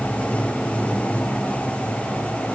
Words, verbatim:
(no speech)